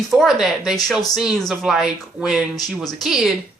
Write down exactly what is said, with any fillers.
Before that, they show scenes of like when she was a kid